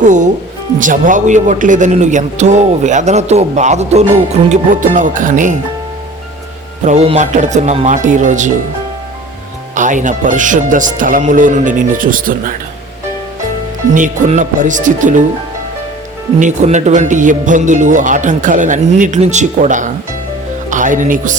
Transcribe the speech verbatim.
జవాబు ఇవ్వట్లేదని నువ్వు ఎంతో వేదనతో బాధతో నువ్వు కృంగిపోతున్నావు. కానీ ప్రభు మాట్లాడుతున్న మాట ఈరోజు, ఆయన పరిశుద్ధ స్థలములో నుండి నిన్ను చూస్తున్నాడు. నీకున్న పరిస్థితులు, నీకున్నటువంటి ఇబ్బందులు, ఆటంకాలను అన్నిటి నుంచి కూడా ఆయన నీకు